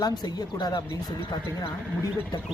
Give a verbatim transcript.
எல்லாம் செய்யக்கூடாது அப்படின்னு சொல்லி பார்த்தீங்கன்னா முடிவெட்ட